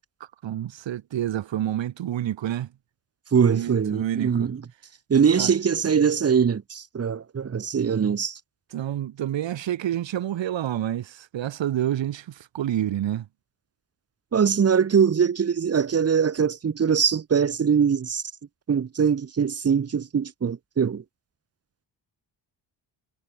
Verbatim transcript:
Com certeza, foi um momento único, né? Foi, foi. Momento único. Hum, Eu nem achei Ah, que ia sair dessa ilha, pra, pra ser honesto. então, também achei que a gente ia morrer lá, mas graças a Deus a gente ficou livre, né? Nossa, na hora que eu vi aqueles, aquela, aquelas pinturas supérstires com sangue recente, eu fiquei tipo, ferrou.